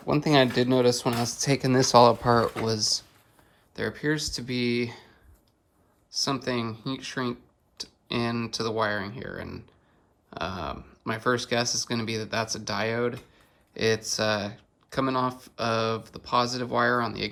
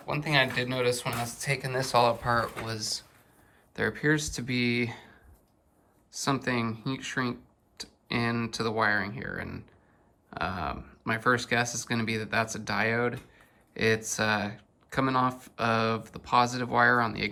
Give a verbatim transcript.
One thing I did notice when I was taking this all apart was there appears to be something heat shrinked into the wiring here, and um, my first guess is going to be that that's a diode. It's uh, coming off of the positive wire on the